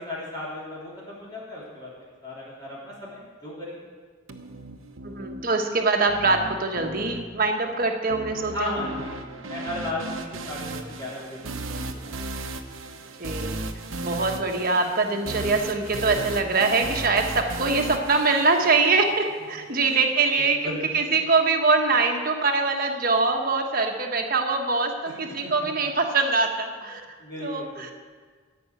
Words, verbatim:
सारे साल में वो खत्म हो जाता है, उसके बाद फिर सारा का सारा अपना समय जो करें। हुँ, हुँ। तो इसके बाद आप रात को तो जल्दी वाइंड अप करते होंगे, सोते हाँ, हाँ। होंगे? मैं हर रात को साढ़े दस ग्यारह बजे तक सोता हूँ। जी, बहुत बढ़िया आपका दिनचर्या सुन के तो ऐसा लग रहा है कि शायद सबको ये सपना मिलना चाहिए जीने के लिए, बिल्कुल। क्योंकि किसी को भी वो नाइन टू फ़ाइव वाला जॉब और सर पे बैठा हुआ बॉस तो किसी को भी नहीं पसंद आता। तो बिल्कुल, बिल्कुल।